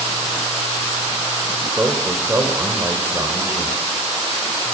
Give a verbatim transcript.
Both were so unlike Johnny Lee.